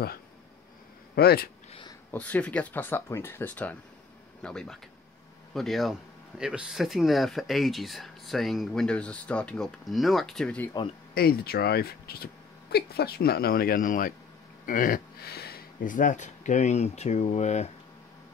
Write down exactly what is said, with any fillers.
Right, we'll see if he gets past that point this time. I'll be back. Bloody hell. It was sitting there for ages saying Windows is starting up. No activity on either drive. Just a quick flash from that now and again. And I'm like, eh, is that going to uh,